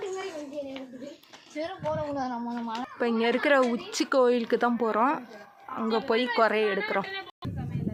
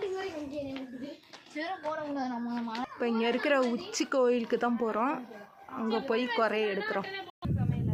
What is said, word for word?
இப்போ இங்கே இருக்கிற உச்சி கோயிலுக்கு தான் போகிறோம். அங்கே போய் குறைய எடுக்கிறோம்.